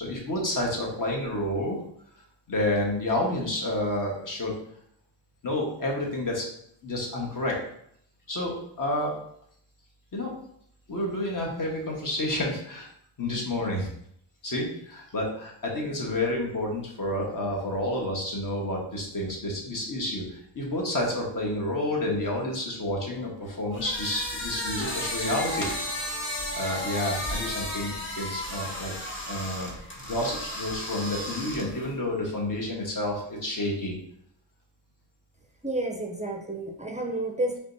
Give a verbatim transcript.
So if both sides are playing a role, then the audience uh, should know everything that's just incorrect. So, uh, you know, we're doing a heavy conversation this morning. See, but I think it's very important for uh, for all of us to know about these things, this this issue. If both sides are playing a role, then the audience is watching a performance. This this music as reality. Uh, yeah, I do something is uh, like uh, gossip goes from the illusion, even though the foundation itself is shaky. Yes, exactly. I have noticed